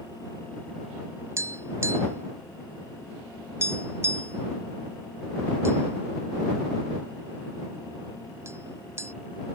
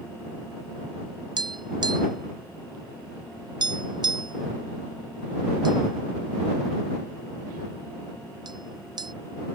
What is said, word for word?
(no speech)